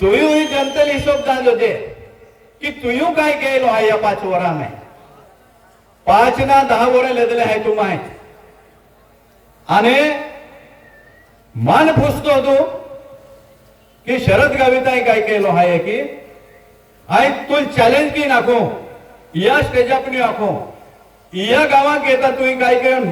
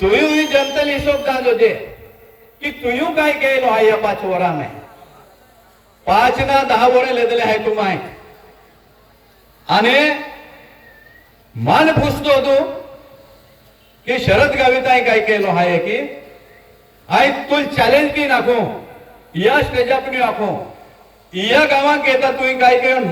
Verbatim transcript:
तुयू जनतल हिशोब जानो जे कि तुयू काय केलो आहे या पाच वरांना पाच ना दहा वर लदले आहे तू माय आणि मान फुसतो तू कि शरद गाविताय काय केलो आहे की आय तुल चॅलेंज की नाखो या स्टेजा पुढे आखो या गावात येता तुम्ही काय केलं